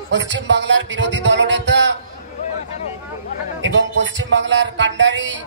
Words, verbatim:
পশ্চিম বাংলার বিরোধী দলনেতা এবং পশ্চিম বাংলার কাণ্ডারি